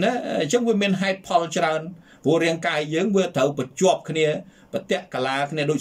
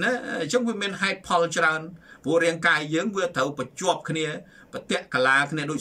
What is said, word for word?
nè chúng mình men hai Paul chran vô riêng cài dưỡng vừa thầu bật chọp kia bật tẹt cả lá kia